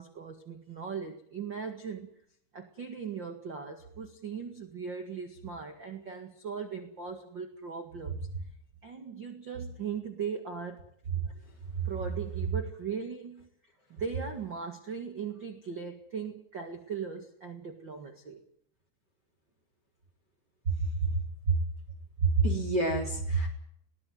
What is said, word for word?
cosmic knowledge. Imagine a kid in your class who seems weirdly smart and can solve impossible problems, and you just think they are prodigy, but really they are mastering integrating calculus and diplomacy. Yes,